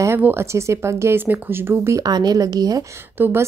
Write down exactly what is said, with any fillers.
है वो अच्छे से पक गया, इसमें खुशबू भी आने लगी है। तो बस